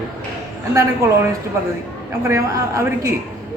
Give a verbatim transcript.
എന്താണ് കൊളോണിസ്റ്റ് പദ്ധതി? നമുക്കറിയാം, അവർക്ക്